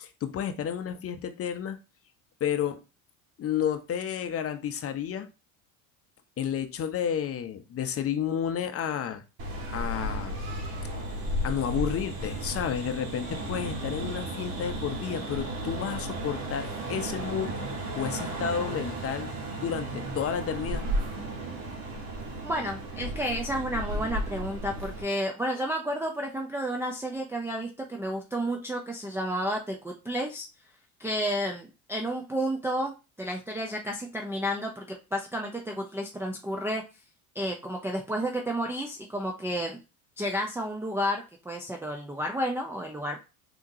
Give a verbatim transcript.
Tú puedes estar en una fiesta eterna, pero no te garantizaría el hecho de, de ser inmune a, a, a no aburrirte, ¿sabes? De repente puedes estar en una fiesta de por vida, pero tú vas a soportar ese mood o ese estado mental durante toda la eternidad. Bueno, es que esa es una muy buena pregunta porque, bueno, yo me acuerdo, por ejemplo, de una serie que había visto que me gustó mucho que se llamaba The Good Place, que en un punto de la historia ya casi terminando, porque básicamente The Good Place transcurre eh, como que después de que te morís y como que llegas a un lugar que puede ser o el lugar bueno o el lugar